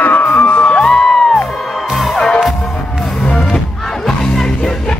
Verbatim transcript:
I like that you